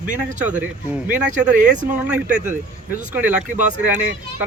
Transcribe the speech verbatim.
మీనాక్షి చౌదరి మీనాక్షి చౌదరి ఏ సినిమాలో హిట్ అవుతుంది. మీరు చూసుకోండి లక్కీ భాస్కర్ అని